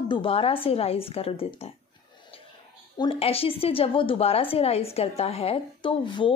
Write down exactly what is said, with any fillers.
दोबारा से राइज कर देता है। उन एशेस से जब वो दोबारा से राइज करता है तो वो